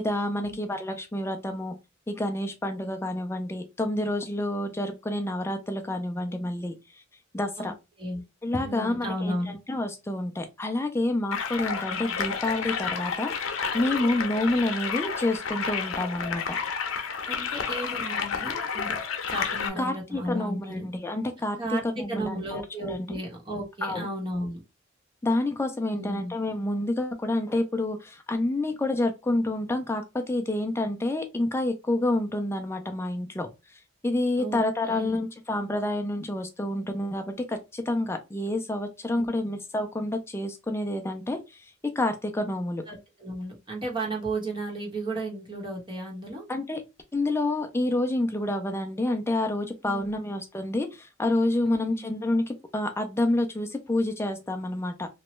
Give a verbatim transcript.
లేదా మనకి వరలక్ష్మి వ్రతము, ఈ గణేష్ పండుగ కానివ్వండి, తొమ్మిది రోజులు జరుపుకునే నవరాత్రులు కానివ్వండి మళ్ళీ, దసరా. ఓకే. ఇలాగా అవునవును. మనకేంటంటే వస్తూ ఉంటాయి. అలాగే మాకు కూడా ఏంటంటే దీపావళి తర్వాత మేము నోములనేవి చేసుకుంటూ ఉంటామనమాట. అంటే ఏ నోములండి? అంటే చాతుర్మార్య వ్రతం కార్తీక అలాంటియా? నోములండి. అంటే కార్తీక కార్తీక నోములు. నోములంటారు ఓకే. చూడండి. ఓకే. ఓకే. అవును. అవునవును. దానికోసం హ్మ్. ఏంటనంటే మేము ముందుగా కూడా అంటే ఇప్పుడు అన్నీ కూడా జరుపుకుంటూ ఉంటాం. కాకపోతే ఇదేంటంటే ఇంకా ఎక్కువగా ఉంటుందనమాట మా ఇంట్లో. ఇది ఓకే. తరతరాల నుంచి సాంప్రదాయం నుంచి వస్తూ ఉంటుంది కాబట్టి ఖచ్చితంగా ఏ సంవత్సరం కూడా మిస్ అవ్వకుండా చేసుకునేదేదంటే ఈ కార్తీక నోములు. కార్తీక నోములు. అంటే వనభోజనాలు ఇవి గూడా ఇంక్లూడ్ అవుతాయా అందులో? అంటే ఇందులో ఈ రోజు ఇంక్లూడ్ అవ్వదండి. అంటే ఆ రోజు హ్మ్. పౌర్ణమి వస్తుంది. ఆ రోజు మనం హ్మ్. చంద్రునికి పు ఆహ్, అద్దంలో చూసి పూజ చేస్తామనమాట.